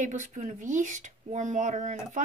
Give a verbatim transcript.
tablespoon of yeast, warm water in a funnel.